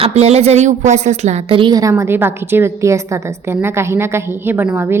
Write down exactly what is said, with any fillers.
आपल्याला जरी उपवास असला तरी घरामध्ये बाकीचे व्यक्ती असतातच, त्यांना काही ना काही हे बनवावे